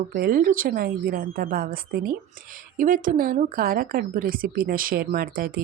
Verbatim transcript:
ಎಲ್ಲರೂ ಚೆನ್ನಾಗಿದ್ದೀರಾ ಅಂತ ಭಾವಿಸ್ತೀನಿ. ಇವತ್ತು ನಾನು ಖಾರ ಕಡುಬು ರೆಸಿಪಿನ ಶೇರ್ ಮಾಡ್ತಾ ಇದ್ದೀನಿ.